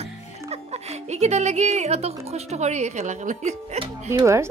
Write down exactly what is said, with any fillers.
Iki lagi atau khusus kori ya kalau kalau. Viewers,